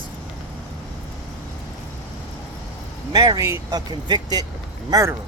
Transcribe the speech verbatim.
married a convicted murderer.